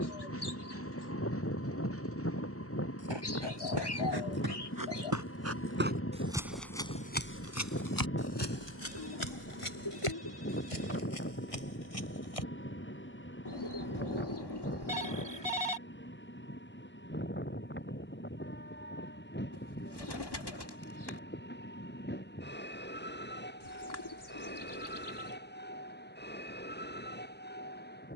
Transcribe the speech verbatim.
(no speech)